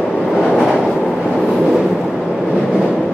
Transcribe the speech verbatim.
(no speech)